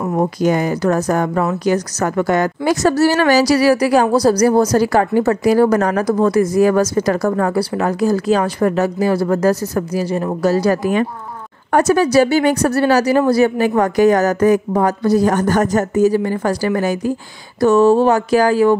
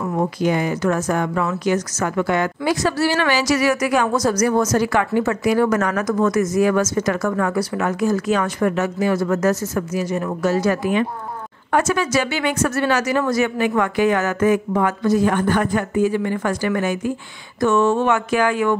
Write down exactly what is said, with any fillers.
वो किया है, थोड़ा सा ब्राउन किया, उसके साथ पकाया। मिक्स सब्जी में ना मेन चीज़ ये होती है कि हमको सब्जियाँ बहुत सारी काटनी पड़ती हैं, वो बनाना तो बहुत ईजी है, बस फिर तड़का बना के उसमें डाल के हल्की आंच पर रख दें और ज़बरदस्त सी सब्जियाँ जो है ना वो गल जाती हैं। अच्छा, मैं जब भी मिक्स सब्ज़ी बनाती हूँ ना मुझे अपना एक वाक़या याद आता है, एक बात मुझे याद आ जाती है जब मैंने फ़र्स्ट टाइम बनाई थी। तो वो वाक़या ये वो